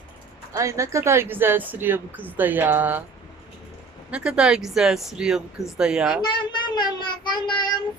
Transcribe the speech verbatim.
Ay ne kadar güzel sürüyor bu kız da ya. Ne kadar güzel sürüyor bu kız da ya. Anam anam anam